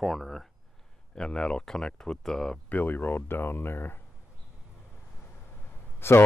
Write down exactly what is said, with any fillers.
corner, and that'll connect with the Billy Road down there. So